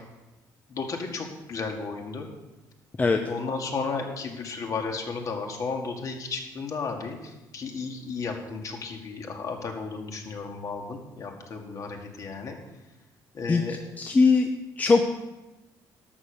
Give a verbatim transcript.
Dota bir çok güzel bir oyundu. Evet. Ondan sonraki bir sürü varyasyonu da var. Sonra Dota iki çıktığında abi, ki iyi, iyi yaptığını, çok iyi bir atak olduğunu düşünüyorum Valve'ın yaptığı bu hareketi yani. Ee, İki çok